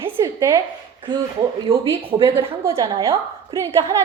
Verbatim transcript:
했을 때 그 욥이 고백을 한 거잖아요. 그러니까 하나님